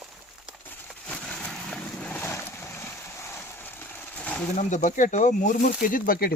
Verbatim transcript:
ಇದು ನಮ್ದು ಬಕೆಟ್ ಮೂರ್ ಮೂರ್ ಕೆಜಿದ್ ಬಕೆಟ್.